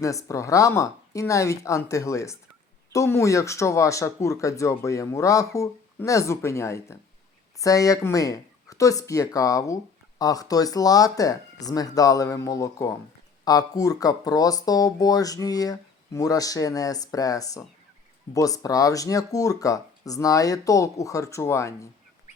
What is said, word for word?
фітнес-програма і навіть антиглист. Тому, якщо ваша курка дзьобає мураху, не зупиняйте. Це як ми. Хтось п'є каву, а хтось лате з мигдалевим молоком. А курка просто обожнює мурашине еспресо. Бо справжня курка знає толк у харчуванні.